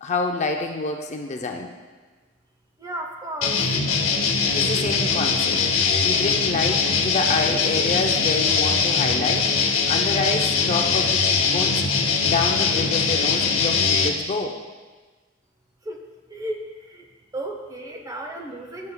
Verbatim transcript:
how lighting works in design. Yeah, of course. It's the same concept. You bring light to the eye areas where you want to highlight, under eyes, top of the cheekbones, down the bridge of your nose, your cupid's bow. Okay, now you're losing